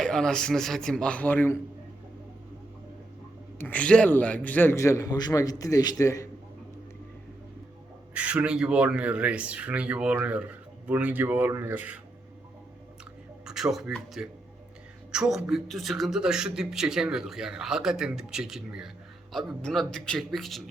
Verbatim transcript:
Anasını satayım, akvaryum güzel la, güzel güzel, hoşuma gitti de işte şunun gibi olmuyor reis, şunun gibi olmuyor, bunun gibi olmuyor. Bu çok büyüktü, çok büyüktü. Sıkıntı da şu, dip çekemiyorduk yani, hakikaten dip çekilmiyor abi. Buna dip çekmek için